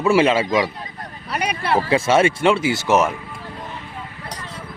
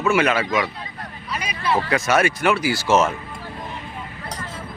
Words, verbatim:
అప్పుడు మళ్ళీ అడగకూడదు. ఒక్కసారి ఇచ్చినప్పుడు తీసుకోవాలి.